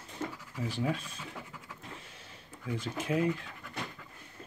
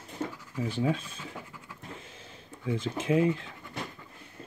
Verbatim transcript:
There's an F. There's a K.